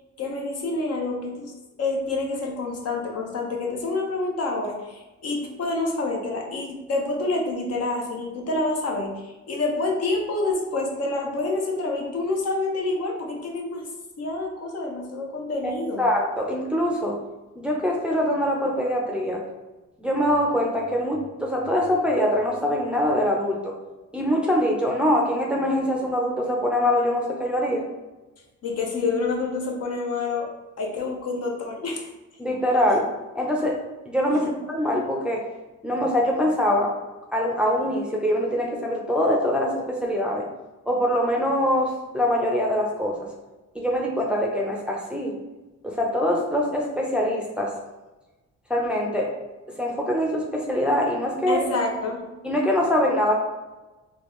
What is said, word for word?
que medicina es algo que tú, eh, tiene que ser constante, constante, que te hacen una pregunta ahora y tú puedes no sabértela y después tú le estudias y te la hacen y tú te la vas a saber y después, tiempo después, te la pueden hacer otra vez y tú no sabes de la igual porque es que hay demasiada cosa, demasiado contenido. Exacto, incluso yo que estoy rotándola por pediatría, yo me he dado cuenta que muy, o sea, todos esos pediatras no saben nada del adulto y muchos han dicho, no, aquí en esta emergencia si un adulto se pone malo yo no sé qué yo haría. Y que si un adulto se pone malo, hay que buscar un doctor. Literal. Entonces, yo no me siento tan mal porque, no, o sea, yo pensaba al, a un inicio que yo no tenía que saber todo de todas las especialidades, o por lo menos la mayoría de las cosas. Y yo me di cuenta de que no es así. O sea, todos los especialistas realmente se enfocan en su especialidad y no es que, Exacto. Y no, es que no saben nada.